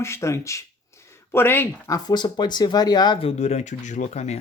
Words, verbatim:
constante. Porém, a força pode ser variável durante o deslocamento.